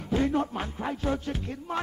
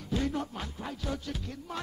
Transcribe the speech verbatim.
We not man cry church chicken man.